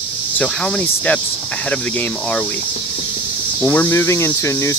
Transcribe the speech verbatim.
So how many steps ahead of the game are we? When we're moving into a new